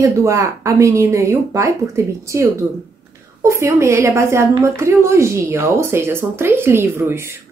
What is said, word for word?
Perdoar a menina e o pai por ter mentido? O filme ele é baseado numa trilogia, ou seja, são três livros.